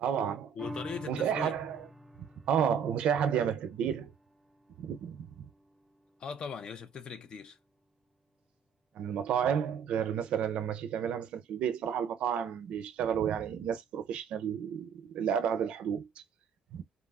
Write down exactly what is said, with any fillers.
طبعا. وطريقه ومش اي التسويق. حد اه ومش اي حد يعمل تتبيله. اه طبعا يا باشا بتفرق كتير. يعني المطاعم غير مثلا لما تيجي تعملها مثلا في البيت. صراحه المطاعم بيشتغلوا يعني ناس بروفيشنال لأبعد الحدود.